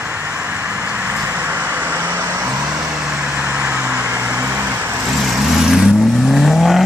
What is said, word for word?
(no speech)